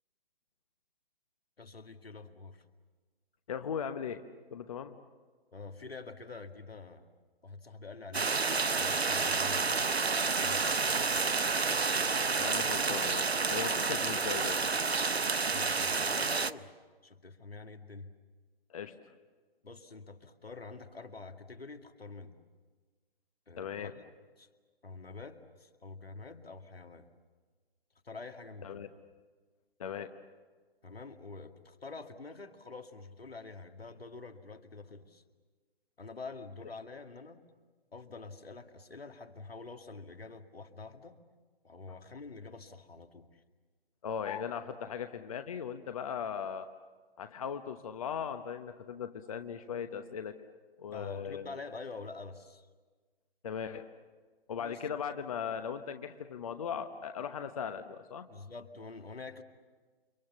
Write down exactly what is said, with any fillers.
يا صديقي، إيه الأخبار؟ يا اخويا عامل ايه؟ كله تمام؟ آه في لعبة كده جديدة. واحد صاحبي قال لي عليها يا عم خلصانه. هي بتتلعب ازاي طيب؟ هفهمها لك الأول عشان تفهم يعني إيه الدنيا. قشطه. بص، أنت بتختار عندك أربع كاتيجوري تختار منهم. آه، تمام. بلد أو نبات أو جماد أو حيوان. تختار أي حاجة من دول. تمام. تمام. تمام، وبتختارها في دماغك خلاص، مش بتقول لي عليها. ده ده دورك دلوقتي كده خلص. أنا بقى الدور قشطه. عليا إن أنا أفضل أسألك أسئلة لحد ما أحاول أوصل للإجابة واحدة واحدة، أو أخمن الإجابة الصح على طول. اه يعني انا هحط حاجه في دماغي وانت بقى هتحاول توصل لها عن طريق انك هتفضل تسالني شويه اسئله كده و... اه، ترد عليا بأيوه أو لأ بس. تمام. وبعد بس كده بعد ما لو انت نجحت في الموضوع اروح انا اسالك بقى، صح؟ بالظبط، ون- ونعكس